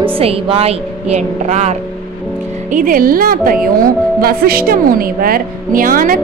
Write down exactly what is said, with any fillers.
செய்வாய் என்றார். இது எல்லாத்தையும் வசிஷ்ட முனிவர் ஞான